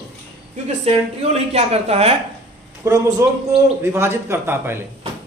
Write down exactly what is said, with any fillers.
क्योंकि सेंट्रियोल ही क्या करता है, क्रोमोसोम को विभाजित करता है पहले।